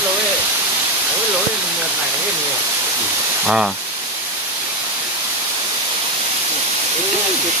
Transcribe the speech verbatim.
lỗi lỗi lỗi mình phải cái gì à